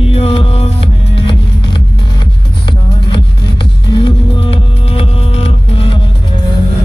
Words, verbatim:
(no speech)